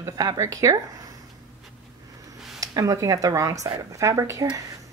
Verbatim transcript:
The fabric here. I'm looking at the wrong side of the fabric here.